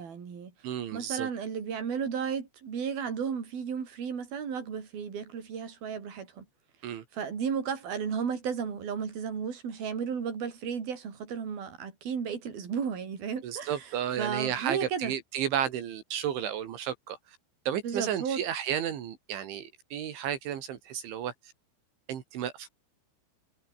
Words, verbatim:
يعني إمم، بالضبط. مثلًا اللي بيعملوا diet بييجي عندهم في يوم free مثلًا وجبة free بياكلوا فيها شوية براحتهم، إمم. فدي مكافأة لإن هُم التزموا، لو ما التزموش مش هيعملوا الوجبة الfree دي عشان خاطر هُم عاكين بقية الأسبوع يعني فاهم؟ بالضبط آه، يعني هي فهي حاجة بتيجي كده. بتيجي بعد الشغل أو المشقة. طب أنتِ بالضبط، مثلًا هو في أحيانًا يعني في حاجة كده مثلًا بتحسّي اللي هو أنتِ مقف